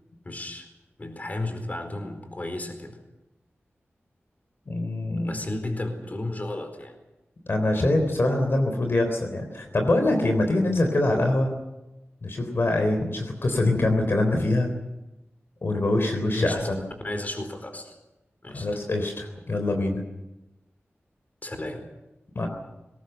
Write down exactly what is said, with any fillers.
مش الحياة مش بتبقى عندهم كويسة كده. مم. بس اللي انت بتقوله مش غلط يعني. انا شايف بصراحه ان ده المفروض يحصل يعني. طب بقول لك ايه، ما تيجي ننزل كده على القهوه، نشوف بقى ايه، نشوف القصه دي نكمل كلامنا فيها، ونبقى وش الوش احسن. قشطة، انا عايز اشوفك اصلا. قشطة. خلاص قشطه، يلا بينا. سلام. مع